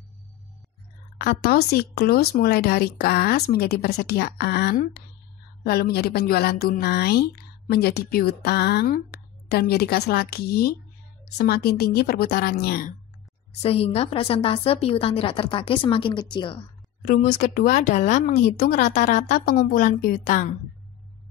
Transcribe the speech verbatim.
Atau siklus mulai dari kas menjadi persediaan, lalu menjadi penjualan tunai, menjadi piutang, dan menjadi kas lagi, semakin tinggi perputarannya. Sehingga persentase piutang tidak tertagih semakin kecil. Rumus kedua adalah menghitung rata-rata pengumpulan piutang.